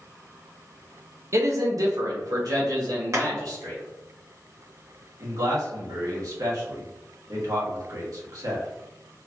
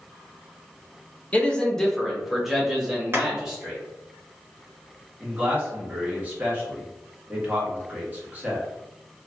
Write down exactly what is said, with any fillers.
It is indifferent for judges and magistrates. In Glastonbury especially, they taught with great success.